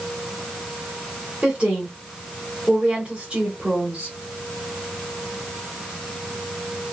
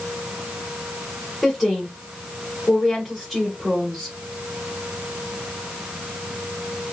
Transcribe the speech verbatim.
fifteen. Oriental stewed prawns.